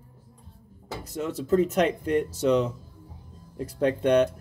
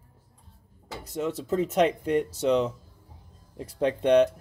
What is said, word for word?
So it's a pretty tight fit, so expect that.